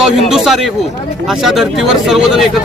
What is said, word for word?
हिंदू सारे हो अशा धर्तीवर सर्वजण एकत्र